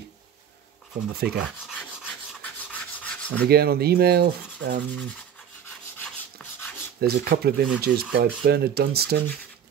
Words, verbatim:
from the figure. And again on the email, um, there's a couple of images by Bernard Dunstan,